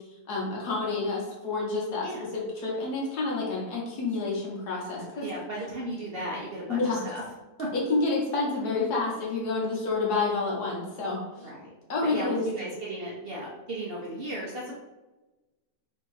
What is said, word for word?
um, accommodate us for just that specific trip, and it's kinda like an accumulation process 'cause Yeah, by the time you do that, you get a bunch of Yeah. stuff. It can get expensive very fast if you go to the store to buy it all at once, so Right. But, okay, yeah, with you nice. guys getting it yeah, getting over the years, that's a